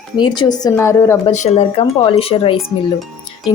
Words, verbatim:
మీరు చూస్తున్నారు rubber sheller come polisher rice mill.